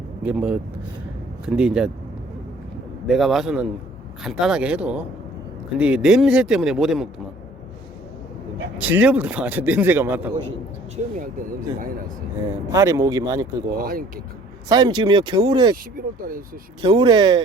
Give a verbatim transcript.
이게 뭐 근데 이제 내가 와서는 간단하게 해도 근데 냄새 때문에 못 해먹더만. 질려불도 많죠. 냄새가 많다고. 처음에 할 때 냄새 많이 났어요. 예, 팔이 목이 많이 끄고. 아니, 사장님 지금 이 겨울에 십일월 달에 있어. 겨울에